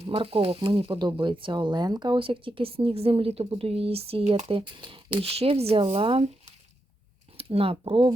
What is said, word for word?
Марковок мені подобається Оленка. Ось як тільки сніг з землі, то буду її сіяти. І ще взяла на пробу